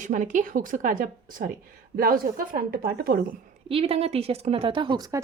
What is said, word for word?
మనకి హుక్స్ కాజా sorry blouse యొక్క front part పొడుగు ఈ విధంగా తీసేసుకున్న తర్వాత హుక్స్ కాజా